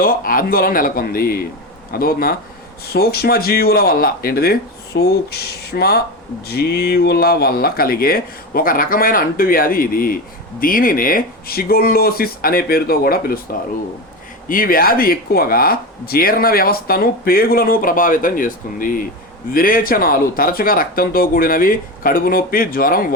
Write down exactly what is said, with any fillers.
ఆందోళన నెలకొంది. అదవుతుందా? సూక్ష్మజీవుల వల్ల ఏంటిది సూక్ష్మ జీవుల వల్ల కలిగే ఒక రకమైన అంటువ్యాధి ఇది. దీనినే షిగెల్లోసిస్ అనే పేరుతో కూడా పిలుస్తారు. ఈ వ్యాధి ఎక్కువగా జీర్ణ వ్యవస్థను, పేగులను ప్రభావితం చేస్తుంది. విరేచనాలు తరచుగా రక్తంతో కూడినవి, కడుపు నొప్పి, జ్వరం,